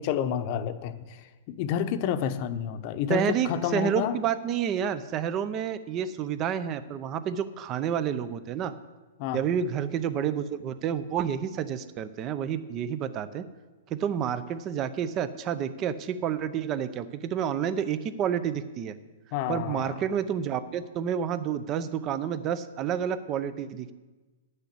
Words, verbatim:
चलो मंगा लेते हैं। इधर की तरफ ऐसा नहीं होता, इधर जब शहरी खत्म शहरों होगा। की बात नहीं है यार, शहरों में ये सुविधाएं हैं, पर वहां पे जो खाने वाले लोग होते हैं ना, या अभी हाँ। भी घर के जो बड़े बुजुर्ग होते हैं, वो यही सजेस्ट करते हैं, वही यही बताते हैं कि तुम मार्केट से जाके इसे अच्छा देख के अच्छी क्वालिटी का लेके आओ, क्योंकि तुम्हें ऑनलाइन तो एक ही क्वालिटी दिखती है, पर हाँ। मार्केट में तुम जाओगे तो तुम्हें वहां दो, दस दुकानों में दस अलग अलग क्वालिटी दिखेगी।